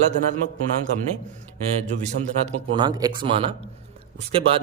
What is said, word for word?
पहला धनात्मक पूर्णांक हमने जो विषम धनात्मक पूर्णांक x माना, उसके बाद